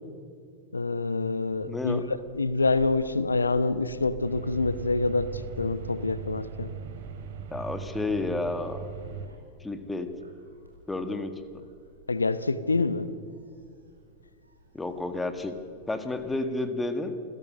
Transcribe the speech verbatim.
Ee, Ne o? İbra İbrahimovic'in ayağının üç nokta dokuz metreye kadar çıktığını topu yakalarken. Ya o şey ya. Clickbait. Gördüm YouTube'da. Ha, gerçek değil mi? Yok o gerçek. Kaç metre dedin?